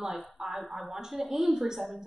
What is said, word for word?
like, I, I want you to aim for seven